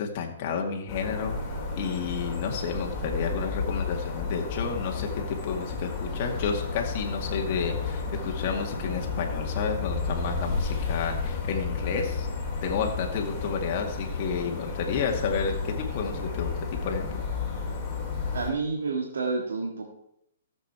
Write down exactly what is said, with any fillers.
estancado mi género y no sé, me gustaría algunas recomendaciones. De hecho, no sé qué tipo de música escuchar. Yo casi no soy de escuchar música en español, ¿sabes? Me gusta más la música en inglés. Tengo bastante gusto variado, así que me gustaría saber qué tipo de música te gusta a ti, por ejemplo. A mí me gusta de todo un poco.